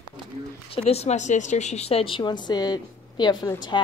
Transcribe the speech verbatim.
So this is my sister. She said she wants to be up for the tag.